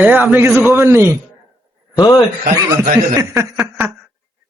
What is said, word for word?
এ আপনি কিছু করবেন নি?